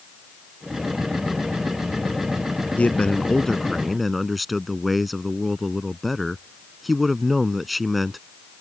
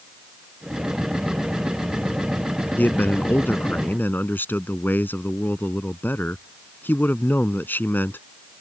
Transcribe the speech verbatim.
He had been an older Crane and understood the ways of the world a little better. He would have known that she meant,